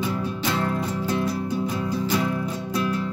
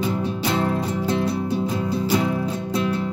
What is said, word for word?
(no speech)